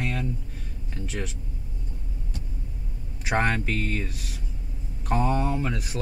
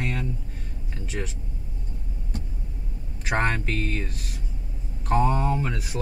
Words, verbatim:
and just try and be as calm and as slow